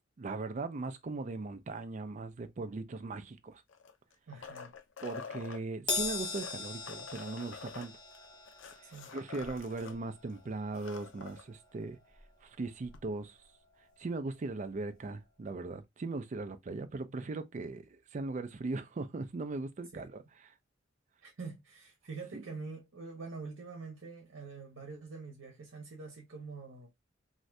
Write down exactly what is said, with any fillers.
La verdad, más como de montaña, más de pueblitos mágicos. Ajá, Porque sí me gusta el calor y todo, pero no me gusta tanto. sí, Prefiero lugares más templados, más este, friecitos. Sí me gusta ir a la alberca, la verdad. Sí me gusta ir a la playa, pero prefiero que sean lugares fríos. No me gusta el sí. calor. Fíjate que Sí. a mí, u- bueno, últimamente eh, varios de mis viajes han sido así como